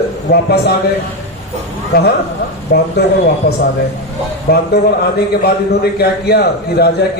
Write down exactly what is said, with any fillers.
वापस आ गए। कहा? बांधवगढ़ वापस आ गए। बांधवगढ़ आने के बाद इन्होंने क्या किया कि राजा